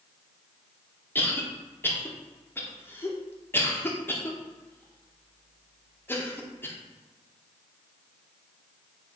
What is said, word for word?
(no speech)